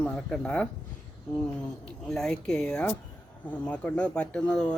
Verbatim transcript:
മറക്കണ്ട, ലൈക്ക് ചെയ്യുക, നമ്മളെക്കൊണ്ട് പറ്റുന്നത്